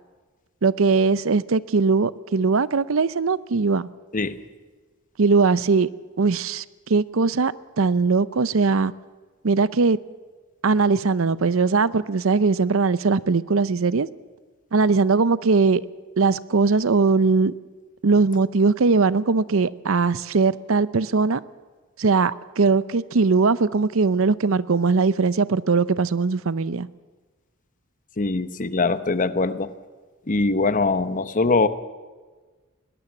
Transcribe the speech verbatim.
lo que es este Kilua, Kilua, creo que le dicen, ¿no? Kilua. Sí. Kilua, sí. Uy, qué cosa tan loco. O sea, mira que analizando, ¿no? Pues yo, ¿sabes? Porque tú sabes que yo siempre analizo las películas y series, analizando como que las cosas o l- los motivos que llevaron como que a ser tal persona. O sea, creo que Kilua fue como que uno de los que marcó más la diferencia por todo lo que pasó con su familia. Sí, sí, claro, estoy de acuerdo. Y bueno, no solo